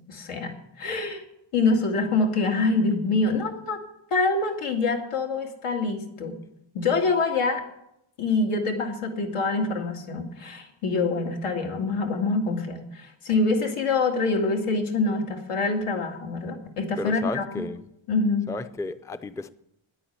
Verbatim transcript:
O sea, y nosotras como que, ay, Dios mío, no, no, calma que ya todo está listo. Yo llego allá y yo te paso a ti toda la información. Y yo, bueno, está bien, vamos a, vamos a confiar. Si hubiese sido otra, yo le hubiese dicho, no, está fuera del trabajo, ¿verdad? Está Pero fuera del sabes trabajo. que, Ujú. sabes que a ti te